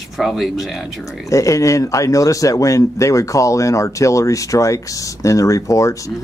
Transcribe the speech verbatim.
probably exaggerated. And, and I noticed that when they would call in artillery strikes in the reports, mm-hmm.